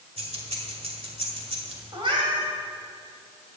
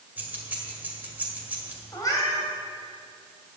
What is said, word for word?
(no speech)